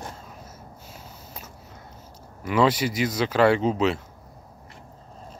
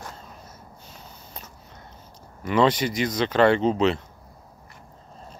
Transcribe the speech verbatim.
но сидит за край губы.